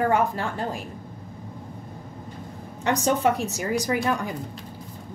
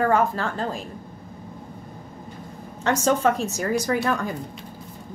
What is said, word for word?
Better off not knowing. I'm so fucking serious right now. I am